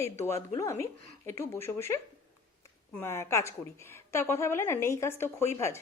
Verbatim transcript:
এই দোয়াতগুলো আমি একটু বসে বসে কাজ করি। তা কথা বলে না, নেই কাজ তো খই ভাজ,